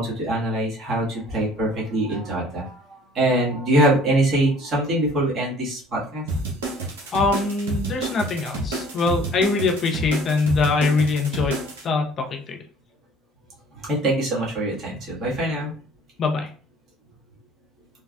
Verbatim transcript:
also to analyze how to play perfectly in Dota. And do you have any say something before we end this podcast? Um, there's nothing else. Well, I really appreciate and uh, I really enjoyed uh, talking to you. And thank you so much for your time too. Bye for now. Bye bye.